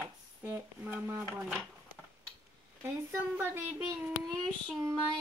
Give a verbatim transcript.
Except Mama Bonnie. And somebody been using my